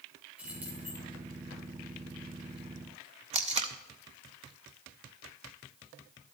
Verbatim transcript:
(no speech)